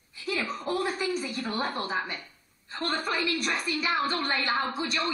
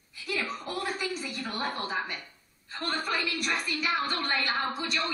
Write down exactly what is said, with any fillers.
You know, all the things that you've levelled at me. All the flaming dressing downs, oh Layla, how good you're